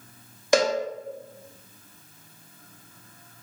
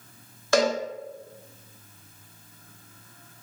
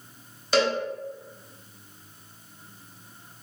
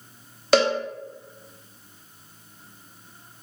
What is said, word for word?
(no speech)